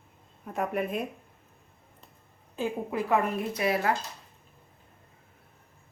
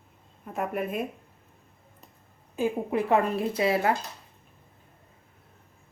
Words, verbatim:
आता आपल्याला हे एक उकळी काढून घ्यायची याला.